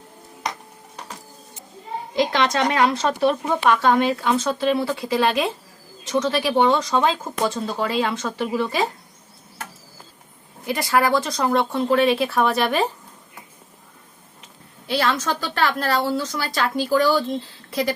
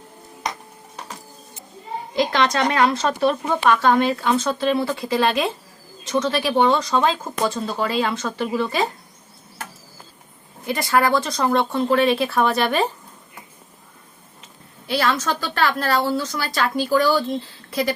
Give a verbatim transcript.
এই কাঁচা আমের আমসত্ত্বর পুরো পাকা আমের আমসত্ত্বরের মতো খেতে লাগে। ছোট থেকে বড় সবাই খুব পছন্দ করে এই আমসত্ত্বরগুলোকে। এটা সারা বছর সংরক্ষণ করে রেখে খাওয়া যাবে। এই আমসত্ত্বরটা আপনারা অন্য সময় চাটনি করেও খেতে